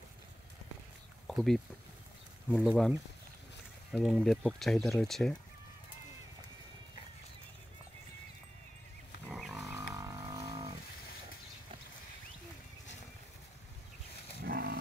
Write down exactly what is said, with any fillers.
খুবই মূল্যবান এবং ব্যাপক চাহিদা রয়েছে।